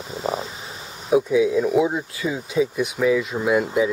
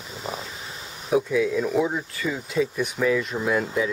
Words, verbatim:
About. Okay, in order to take this measurement that